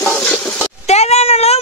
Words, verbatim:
தேவையான அளவு